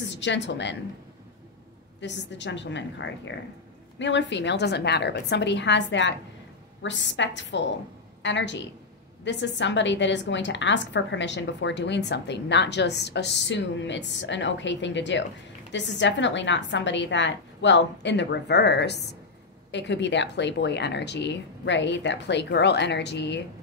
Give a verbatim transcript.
This is gentleman. This is the gentleman card here. Male or female, doesn't matter, but somebody has that respectful energy. This is somebody that is going to ask for permission before doing something, not just assume it's an okay thing to do. This is definitely not somebody that, well, in the reverse, it could be that playboy energy, right? That playgirl energy.